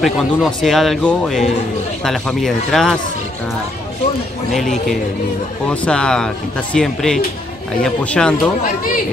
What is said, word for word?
Cuando uno hace algo, eh, está la familia detrás, está Nelly, que es mi esposa, que está siempre ahí apoyando.